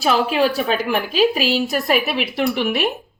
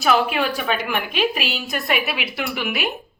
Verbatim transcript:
చౌకీ వచ్చేపటికి మనకి three inches అయితే విడుతుంటుంది.